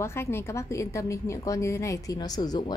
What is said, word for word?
Khách nên các bác cứ yên tâm đi, những con như thế này thì nó sử dụng